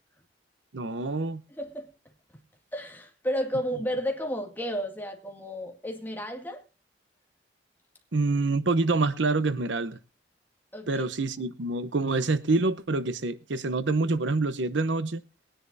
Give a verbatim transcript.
No, Pero como un verde como qué, o sea, como esmeralda. mm, un poquito más claro que esmeralda. Ok, Pero sí, sí, como, como ese estilo, pero que se, que se note mucho. Por ejemplo, si es de noche.